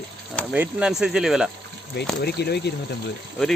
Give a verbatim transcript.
വെയിറ്റിനനുസരിച്ചല്ലേ വില? വെയിറ്റ് ഒരു കിലോയ്ക്ക് ഇരുന്നൂറ്റമ്പത്. ഒരു